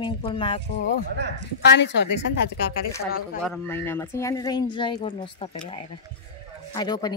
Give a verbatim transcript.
swimming पुलमा आएको हो पानी छर्दैछ नि त आज काकाले गरम महिनामा चाहिँ यहाँनिर इन्जोय गर्नुहोस् तपाईले आएर अहिले पनि